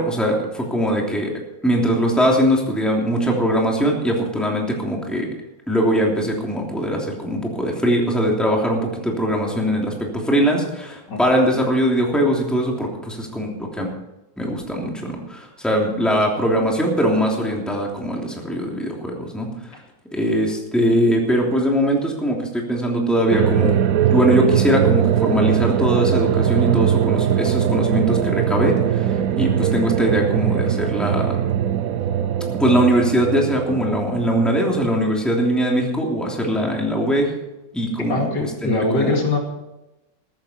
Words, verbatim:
O sea, fue como de que mientras lo estaba haciendo estudié mucha programación y afortunadamente como que luego ya empecé como a poder hacer como un poco de free, o sea, de trabajar un poquito de programación en el aspecto freelance para el desarrollo de videojuegos y todo eso porque pues es como lo que me gusta mucho, ¿no? O sea, la programación pero más orientada como al desarrollo de videojuegos, ¿no? Este, pero pues de momento es como que estoy pensando todavía como, bueno, yo quisiera como que formalizar toda esa educación y todos esos conocimientos que recabé y pues tengo esta idea como de hacer la, pues la universidad ya sea como en la, en la UNADEM, o sea, la Universidad en Línea de México o hacerla en la U B y como Ah, ok. pues tener La U D G como, es una.